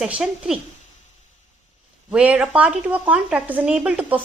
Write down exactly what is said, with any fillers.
Section three. Where a party to a contract is unable to perform